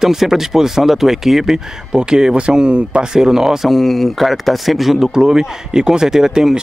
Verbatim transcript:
estamos sempre à disposição da tua equipe, porque você é um parceiro nosso, é um cara que está sempre junto do clube e com certeza temos